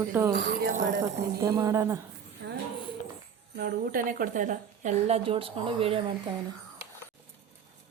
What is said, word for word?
ಸ್ವಲ್ಪ ನಿದ್ದೆ ಮಾಡೋಣ. ನೋಡಿ ಊಟನೇ ಕೊಡ್ತಾಯಿಲ್ಲ, ಎಲ್ಲ ಜೋಡಿಸ್ಕೊಂಡು ವೀಡಿಯೋ ಮಾಡ್ತಾವನು.